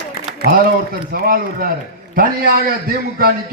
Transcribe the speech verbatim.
அதுல ஒருத்தர் சவால் விடுறாரு, தனியாக திமுக